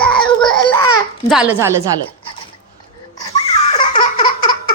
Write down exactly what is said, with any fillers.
झालं झालं झालं